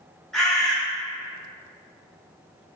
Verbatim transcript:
(no speech)